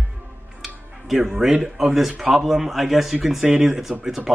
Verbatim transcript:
get rid of this problem, I guess you can say it is. It's a, it's a problem.